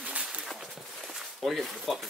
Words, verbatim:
I want to get to the fucking